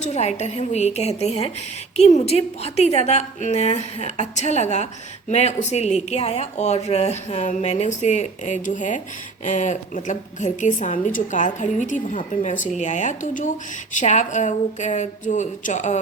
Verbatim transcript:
जो राइटर हैं वो ये कहते हैं कि मुझे बहुत ही ज़्यादा अच्छा लगा, मैं उसे लेके आया और मैंने उसे जो है मतलब घर के सामने जो कार खड़ी हुई थी वहाँ पे मैं उसे ले आया। तो जो शैफ वो जो